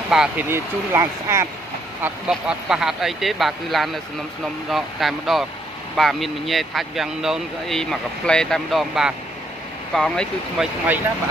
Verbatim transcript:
bà thì đi chun làn sát ọt bọc ọt bà hạt ấy thế bà cứ làn là nôm nôm đó tại một đó bà mình mình nhẹ thạch vàng nôn cái mà gặp play tại một đó bà còn ấy cứ mấy mấy đó bà